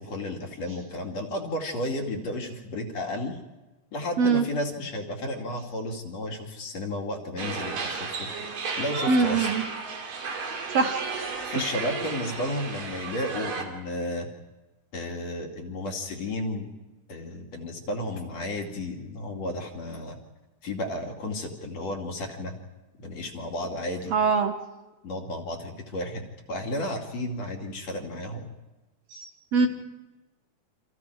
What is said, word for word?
كل الافلام والكلام ده. الاكبر شويه بيبداوا يشوفوا بريد اقل، لحد ما في امم ناس مش هيبقى فارق معاها خالص ان هو يشوف في السينما، ووقت ما ينزل يبقى يشوفه لو شفته اصلا. امم صح. الشباب بالنسبه لهم لما يلاقوا ان آه، الممثلين آه، بالنسبه لهم عادي، ان هو ده احنا في بقى كونسبت اللي هو المساكنه، بنعيش مع بعض عادي، اه. نقعد مع بعض في بيت واحد واهلنا عارفين عادي مش فارق معاهم. امم